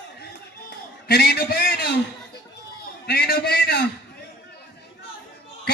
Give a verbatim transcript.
Kanino ba yun ah? Kanino ba yun ah?